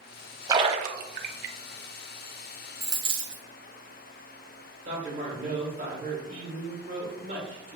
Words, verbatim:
Doctor Mark Meadows, I heard he wrote much